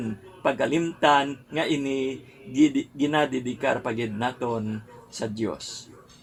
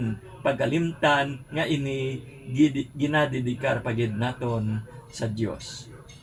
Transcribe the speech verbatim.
pagalimtan nga ini ginadedikar pagid naton sa Dios.